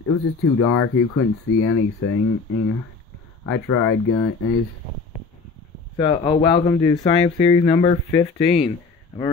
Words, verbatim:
it was just too dark. You couldn't see anything. And I tried, guys. So, oh, welcome to Science Series number fifteen.